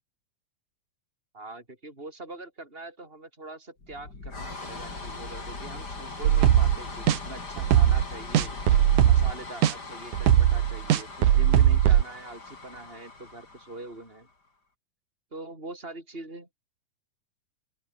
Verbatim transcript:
हाँ, क्योंकि वो सब अगर करना है तो हमें थोड़ा सा त्याग करना पड़ेगा चीजों का, क्योंकि हम छोड़ नहीं पाते चीज। हमें अच्छा खाना चाहिए, मसालेदार चाहिए, चटपटा चाहिए, फिर जिम भी नहीं जाना है, आलसीपना है तो घर पे सोए हुए हैं। तो वो सारी चीजें।